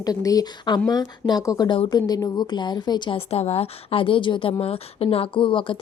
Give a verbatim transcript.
ఉంటుంది. అమ్మ నాకు ఒక డౌట్ ఉంది, నువ్వు క్లారిఫై చేస్తావా? అదే జ్యోతమ్మ, నాకు ఒక